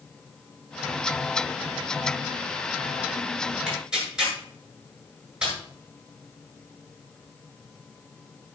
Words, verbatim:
(no speech)